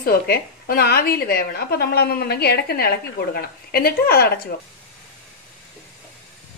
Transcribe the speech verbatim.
ഒക്കെ ഒന്ന് ആവിയിൽ വേവണം. അപ്പൊ നമ്മളതെന്നുണ്ടെങ്കിൽ ഇടയ്ക്കൊന്ന് ഇളക്കി കൊടുക്കണം. എന്നിട്ട് അത് അടച്ചു വെക്കണം.